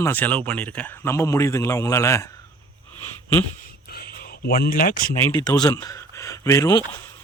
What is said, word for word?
நான் செலவு பண்ணியிருக்கேன். நம்ப முடியுதுங்களா உங்களால்? ம் ஒன் லேக்ஸ் நைன்ட்டி தௌசண்ட் வெறும்